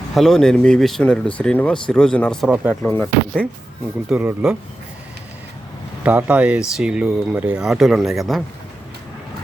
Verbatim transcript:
Hello, నేను మీ విశ్వనరుడు శ్రీనివాస్. ఈరోజు నరసరావుపేటలో ఉన్నటువంటి గుంటూరు రోడ్లో టాటా ఏసీలు మరి ఆటోలు ఉన్నాయి కదా,